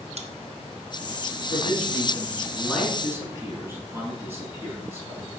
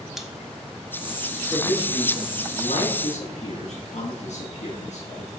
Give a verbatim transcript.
So this reason, light disappears upon the disappearance of